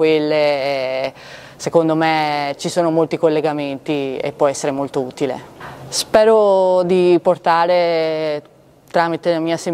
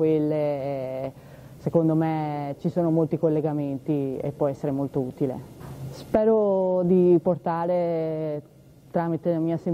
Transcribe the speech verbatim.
Quelle, secondo me, ci sono molti collegamenti e può essere molto utile. Spero di portare tramite la mia